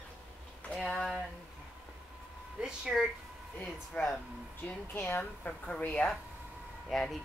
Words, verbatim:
And this shirt is from Jun Kim from Korea. And he